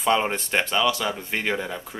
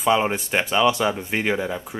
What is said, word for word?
follow the steps. I also have the video that I've created